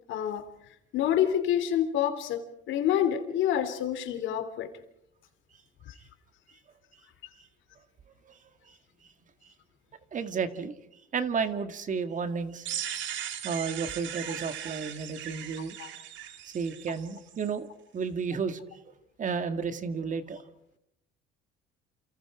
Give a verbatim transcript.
A notification pops up, reminder you are socially awkward. Exactly. And mine would say warnings. Uh, your filter is offline. Anything you say can, you know, will be used. Uh, embracing you later.